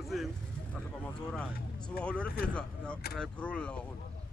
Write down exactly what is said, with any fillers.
Sing, atau pamazorai. So, baholo re fetsa, ra e prolla baholo.